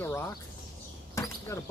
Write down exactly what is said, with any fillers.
The rock. You got a